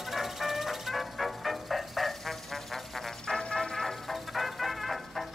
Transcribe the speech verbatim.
(no speech)